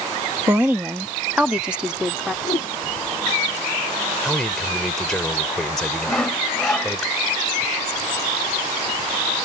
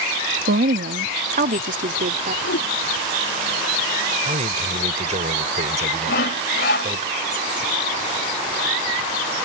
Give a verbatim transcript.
Well, anyway, I'll be just as big fat. Elliot came to meet the general acquaintance I do not. But